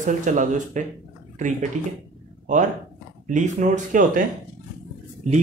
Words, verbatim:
Cell चला दो इस पे ट्री पे, ठीक है। और लीफ नोड्स क्या होते हैं?